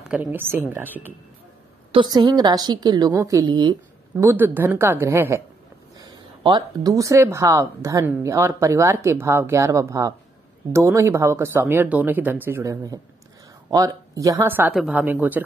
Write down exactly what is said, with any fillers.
करेंगे सिंह राशि की। तो सिंह राशि के लोगों के लिए बुध धन का ग्रह है और दूसरे भाव धन और परिवार के भाव ग्यारहवां भाव दोनों ही भावों का स्वामी और दोनों ही धन से जुड़े हुए हैं और यहाँ सातवें भाव में गोचर